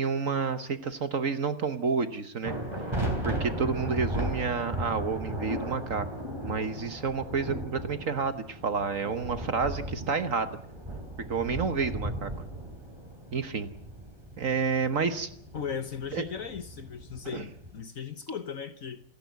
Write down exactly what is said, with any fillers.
uma aceitação talvez não tão boa disso, né? Porque todo mundo resume a, ah, o homem veio do macaco. Mas isso é uma coisa completamente errada de falar. É uma frase que está errada. Porque o homem não veio do macaco. Enfim. É, mas... Ué, eu sempre achei que era isso. Sempre, não sei. Isso que a gente escuta, né? Que